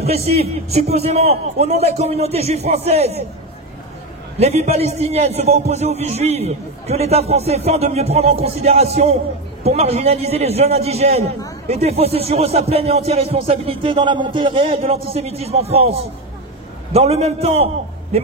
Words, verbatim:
Répressif, supposément au nom de la communauté juive française. Les vies palestiniennes se voient opposer aux vies juives que l'État français feint de mieux prendre en considération pour marginaliser les jeunes indigènes et défausser sur eux sa pleine et entière responsabilité dans la montée réelle de l'antisémitisme en France. Dans le même temps,